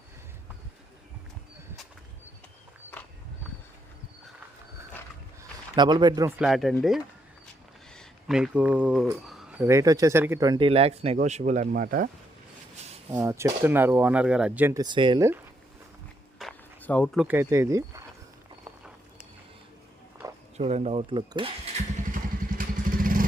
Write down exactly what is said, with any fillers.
Double bedroom flat అండి. మీకు rate వచ్చేసరికి ట్వంటీ ల్యాక్స్ నెగోషియబుల్ అనమాట చెప్తున్నారు ఓనర్ గారు. Urgent sale. సో అవుట్లుక్ అయితే ఇది చూడండి, అవుట్లుక్.